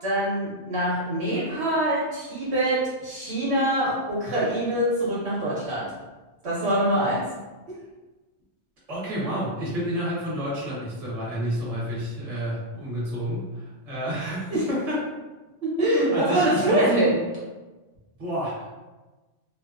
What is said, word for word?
Dann nach Nepal, Tibet, China, Ukraine, zurück nach Deutschland. Das war Nummer eins. Ich bin innerhalb von Deutschland nicht so wei äh, nicht so häufig, äh, umgezogen. Äh, Wo als ich würdest du denn hin? Boah.